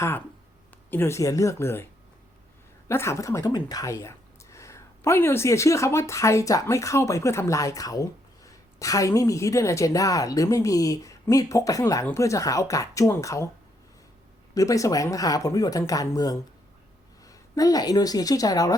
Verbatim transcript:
อ่าอินโดนีเซียเลือกเลยแล้วถามว่าทำไมต้องเป็นไทยอ่ะเพราะอินโดนีเซียเชื่อครับว่าไทยจะไม่เข้าไปเพื่อทำลายเขาไทยไม่มี hidden agenda หรือไม่มีมีดพกไปข้างหลังเพื่อจะหาโอกาสจ้วงเขาหรือไปแสวงหาผลประโยชน์ทางการเมืองนั่นแหละอินโดนีเซียเชื่อใจเราแล้ว